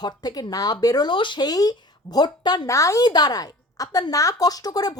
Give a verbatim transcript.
ঘর থেকে না বেরোলেও সেই ভোটটা নাই দাঁড়ায়। আপনার না কষ্ট করে